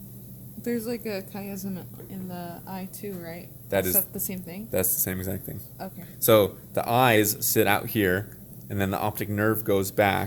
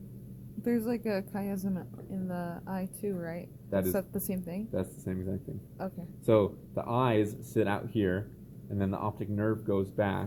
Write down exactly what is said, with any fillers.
There's like a chiasm in the eye too, right? That is that the same thing? That's the same exact thing. Okay. So the eyes sit out here, and then the optic nerve goes back,